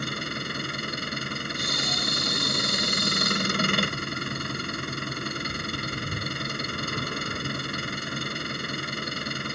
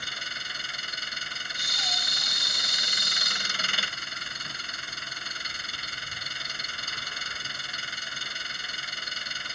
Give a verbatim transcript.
(no speech)